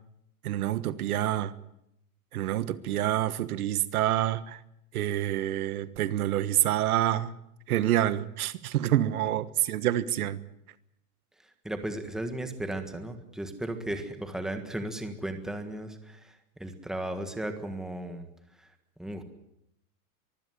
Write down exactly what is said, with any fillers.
en una utopía, en una utopía futurista, eh, tecnologizada, genial, como ciencia ficción. Mira, pues esa es mi esperanza, ¿no? Yo espero que ojalá entre unos cincuenta años el trabajo sea como un